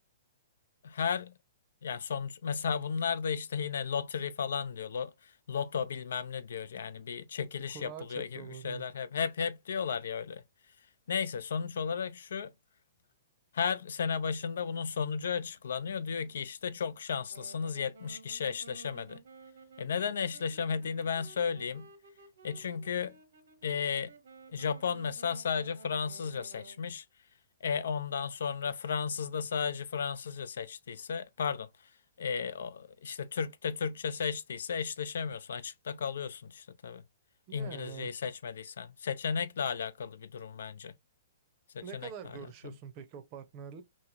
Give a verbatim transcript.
Her yani sonuç mesela bunlar da işte yine lottery falan diyor. Lo- loto bilmem ne diyor. Yani bir çekiliş Kura yapılıyor gibi bir çekiyorlar. şeyler hep hep hep diyorlar ya öyle. Neyse sonuç olarak şu, her sene başında bunun sonucu açıklanıyor. Diyor ki işte çok şanslısınız, yetmiş kişi eşleşemedi. E neden eşleşemediğini ben söyleyeyim. E çünkü e, Japon mesela sadece Fransızca seçmiş. E ondan sonra Fransız da sadece Fransızca seçtiyse, pardon, e, o, işte Türk de Türkçe seçtiyse eşleşemiyorsun. Açıkta kalıyorsun işte tabii. Yani İngilizceyi seçmediysen. Seçenekle alakalı bir durum bence. ne kadar Seçenekle alakalı. görüşüyorsun peki o partnerle?